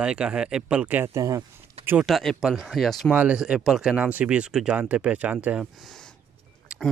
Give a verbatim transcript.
का है। एप्पल कहते हैं, छोटा एप्पल या स्मॉल एप्पल के नाम से भी इसको जानते पहचानते हैं।